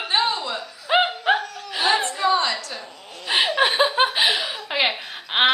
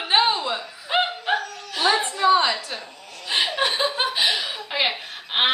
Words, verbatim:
No! Let's not!